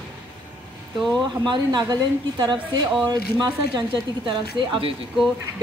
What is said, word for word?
तो हमारी नागालैंड की तरफ से और दिमासा जनजाति की तरफ से आपको